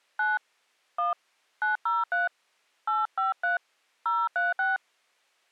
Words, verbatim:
(no speech)